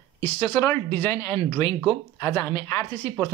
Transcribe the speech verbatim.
structural design and ड्रइङको आज हामी RCC